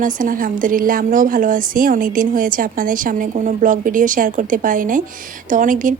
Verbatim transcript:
আছেন? আলহামদুলিল্লাহ আমরাও ভালো আছি। অনেক দিন হয়েছে আপনাদের সামনে কোনো ব্লগ ভিডিও শেয়ার করতে পারি নাই, তো অনেক দিন